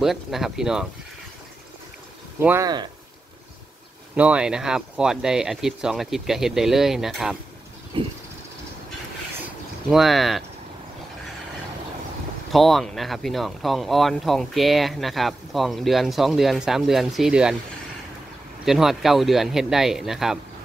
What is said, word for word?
เบิดนะครับพี่น้องว่าน้อยนะครับคลอดได้อาทิตย์สองอาทิตย์ก็เฮ็ดได้เลยนะครับว่าท้องนะครับพี่น้องท้องอ่อนท้องแก่นะครับท้องเดือนสองเดือนสามเดือนสี่เดือนจนฮอดเก้าเดือนเฮ็ดได้นะครับ